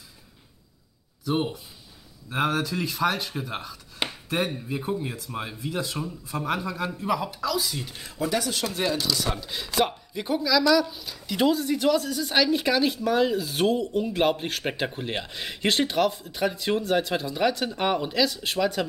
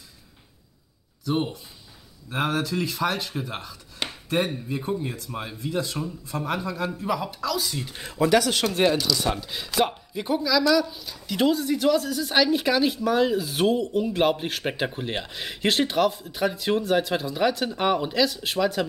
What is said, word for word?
So, da haben wir natürlich falsch gedacht. Denn wir gucken jetzt mal, wie das schon vom Anfang an überhaupt aussieht. Und das ist schon sehr interessant. So, wir gucken einmal. Die Dose sieht so aus, es ist eigentlich gar nicht mal so unglaublich spektakulär. Hier steht drauf, Tradition seit zweitausenddreizehn, A und S, Schweizer